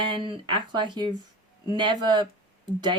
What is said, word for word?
and act like you've never dated